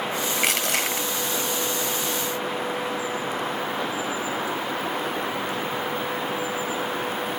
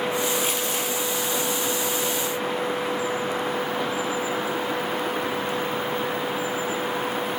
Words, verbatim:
(no speech)